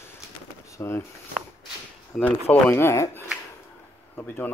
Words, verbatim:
So, and then following that, I'll be doing